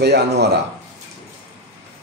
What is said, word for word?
Januara.